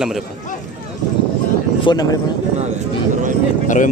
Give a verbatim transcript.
Number చెప్పండి. Phone number చెప్పండి. అరవై